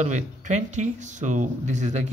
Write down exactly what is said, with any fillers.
with twenty, so this is the